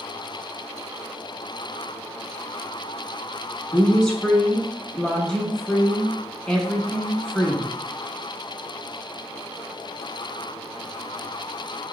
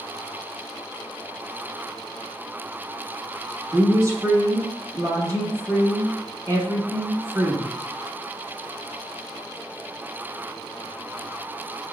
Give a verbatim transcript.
Food is free, lodging free, everything free.